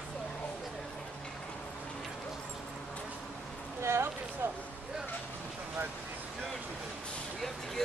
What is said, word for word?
Yeah, I hope so.